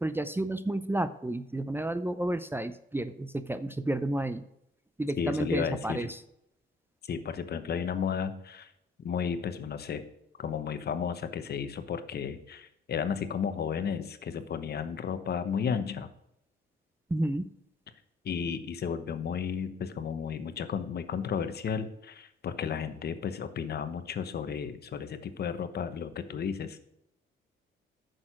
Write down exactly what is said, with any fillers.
Pero ya si uno es muy flaco y se pone algo oversize, pierde, se, queda, se pierde uno ahí. Sí, eso le Directamente iba a decir. desaparece. Sí, porque por ejemplo hay una moda muy, pues no sé, como muy famosa que se hizo porque eran así como jóvenes que se ponían ropa muy ancha Ujú. y, y se volvió muy, pues como muy, mucha, con- muy controversial porque la gente pues opinaba mucho sobre, sobre ese tipo de ropa, lo que tú dices.